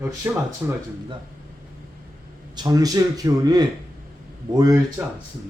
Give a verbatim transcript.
역시 마찬가지입니다. 정신 기운이 모여있지 않습니다.